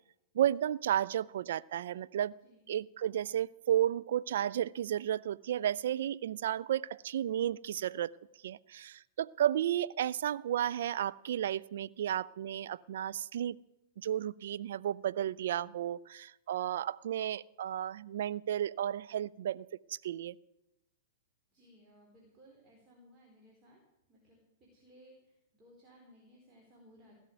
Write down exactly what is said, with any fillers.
वो एकदम charge up हो जाता है। मतलब एक जैसे फ़ोन को चार्जर की ज़रूरत होती है, वैसे ही इंसान को एक अच्छी नींद की ज़रूरत होती है। तो कभी ऐसा हुआ है आपकी लाइफ़ में कि आपने अपना स्लीप जो रूटीन है वो बदल दिया हो अ, अपने अ, मेंटल और हेल्थ बेनिफिट्स के लिए? जी अ, बिल्कुल ऐसा हुआ है मेरे साथ। मतलब पिछले दो चार महीने से ऐसा हो रहा